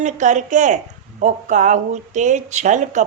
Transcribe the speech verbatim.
करके और काहू ते छल